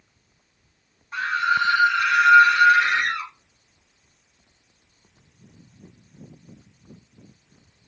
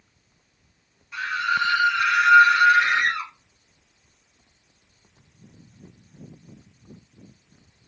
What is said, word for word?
(no speech)